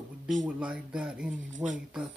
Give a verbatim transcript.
We do it like that anyway. That's